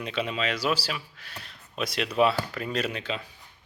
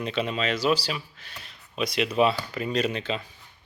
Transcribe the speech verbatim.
Примірника немає зовсім. Ось є два примірника